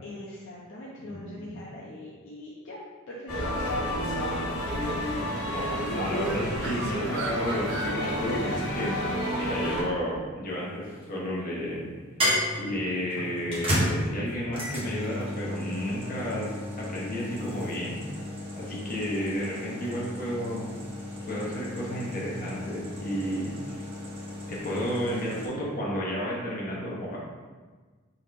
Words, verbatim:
Exactamente, lo que se dijera y y ya, prefiero pasar el tiempo con mi familia. Claro, sí, sí, o sea, bueno, sí, un poco más que, mira, yo yo antes solo le le pedía a alguien más que me ayudara, pero nunca aprendí así como bien. Así que de repente igual puedo puedo hacer cosas interesantes y te puedo enviar fotos cuando ya vaya terminando el mojado.